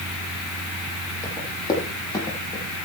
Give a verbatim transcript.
(no speech)